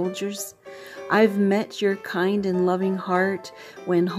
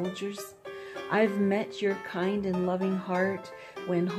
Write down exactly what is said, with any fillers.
soldiers. I've met your kind and loving heart when